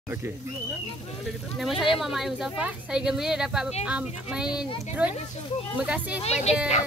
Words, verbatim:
Okey. Nama saya Mama Aim Zafar. Saya gembira dapat um, main drone. Terima kasih kepada